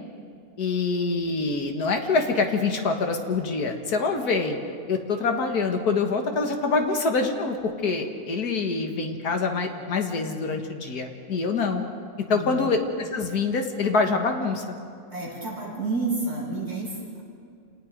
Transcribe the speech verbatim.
E não é que vai ficar aqui vinte e quatro horas por dia. Se ela vem, eu tô trabalhando, quando eu volto a casa já tá bagunçada de novo, porque ele vem em casa mai mais vezes durante o dia, e eu não. Então quando e essas vindas, ele ba já bagunça. É, porque a bagunça ninguém